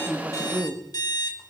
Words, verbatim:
and what to do.